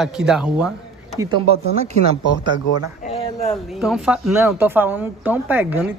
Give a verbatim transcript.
Aqui da rua. E estão botando aqui na porta agora. Ela ali. Tão fa... Não, tô falando, tão pegando e